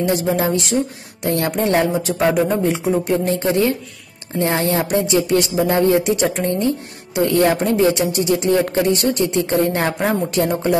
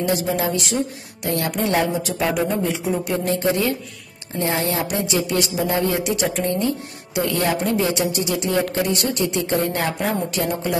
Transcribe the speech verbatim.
જ બનાવીશું તો અહીંયા આપણે લાલ મરચું પાવડરનો બિલકુલ ઉપયોગ નહીં કરીએ અને અહીંયા આપણે જે પેસ્ટ બનાવી હતી ચટણીની તો એ આપણે બે ચમચી જેટલી એડ કરીશું જેથી કરીને આપણા મુઠિયાનો કલર